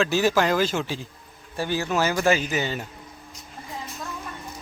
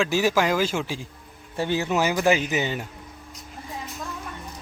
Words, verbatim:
ਵੱਡੀ ਤੇ ਭਾਵੇਂ ਉਹ ਛੋਟੀ ਤੇ ਵੀਰ ਨੂੰ ਐਂ ਵਧਾਈ ਦੇਣ।